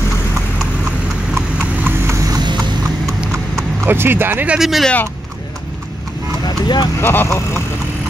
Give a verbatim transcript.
ਉਹ ਸ਼ਹੀਦਾਂ ਨੇ ਕਦੀ ਮਿਲਿਆ